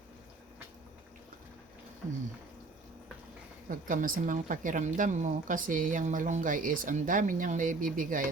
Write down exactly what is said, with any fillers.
Hmm. Pagka masamang pakiramdam mo, kasi yung malunggay is ang dami niyang naibibigay.